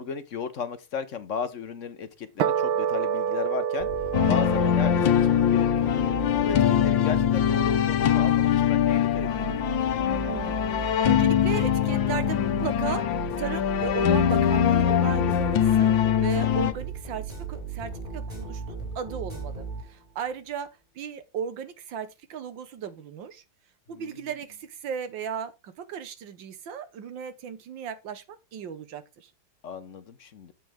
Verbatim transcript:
Organik yoğurt almak isterken bazı ürünlerin etiketlerinde çok detaylı bilgiler varken bazılarında neredeyse hiçbir bilgi yok. Bu etiketlerin gerçekten doğru olup olmadığını anlamak için ben neye dikkat etmeliyim? Öncelikle etiketlerde mutlaka Tarım ve Orman Bakanlığı onay numarası ve organik sertifika, sertifika kuruluşunun adı olmalı. Ayrıca bir organik sertifika logosu da bulunur. Bu bilgiler eksikse veya kafa karıştırıcıysa ürüne temkinli yaklaşmak iyi olacaktır. Anladım şimdi.